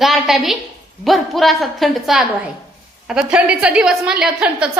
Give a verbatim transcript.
गारटा बी भरपूर असा थंड चालू आहे. आता थंडीचा दिवस म्हणल्यावर थंड तर